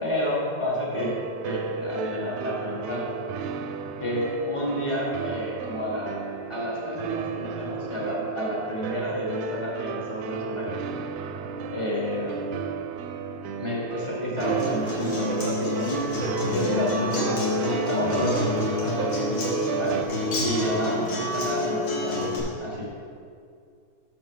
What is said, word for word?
Pero pasa que, que la, la, la pregunta fue que un día, eh, como a, la, a las tres de noche, pensemos que a la, a la primera de esta, de esta segunda semana, eh, me, estábamos en un partido y ganamos así.